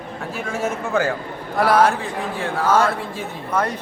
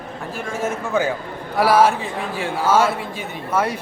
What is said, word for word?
അഞ്ച് മിനിറ്റാണ് ഞാനിപ്പോൾ പറയാം. അല്ല ആറ് വിൻ ചെയ്യുന്നത് ആറ് വിൻ ചെയ്തിരിക്കും.